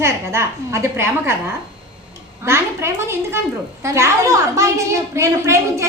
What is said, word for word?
కదా, అది ప్రేమ కదా. దాని ప్రేమని ఎందుకు అనరు? కేవలం అబ్బాయిని నేను ప్రేమించే